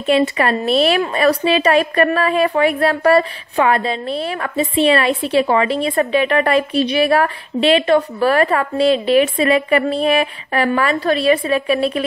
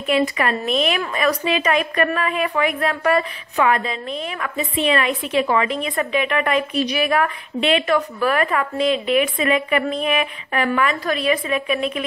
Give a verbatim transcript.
Applicant का name उसने type करना है, फॉर एग्जांपल फादर नेम, अपने सी एन आई सी के अकॉर्डिंग ये सब डेटा टाइप कीजिएगा। डेट ऑफ बर्थ आपने डेट सिलेक्ट करनी है, मंथ और ईयर सिलेक्ट करने के लिए